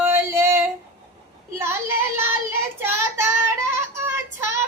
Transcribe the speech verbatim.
लाले लाले चादर